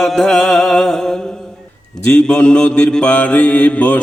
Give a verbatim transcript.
জীবন নদীর পাড়ে বস